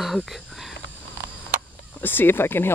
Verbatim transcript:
Let's see if I can help.